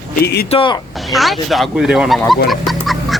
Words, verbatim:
ઈ તો આખું જ રહેવાનું આગો ને